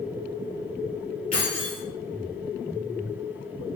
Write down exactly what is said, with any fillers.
(no speech)